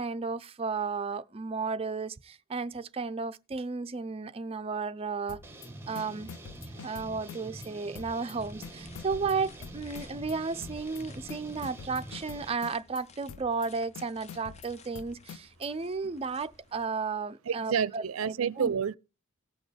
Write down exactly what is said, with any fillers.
kind of uh, models and such kind of things in in our uh, um, uh, what to say, in our homes. So what, mm, we are seeing seeing the attraction, uh, attractive products and attractive things in that uh, uh, Exactly. As website, I you know. told,